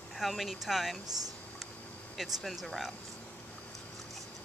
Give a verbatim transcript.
how many times it spins around.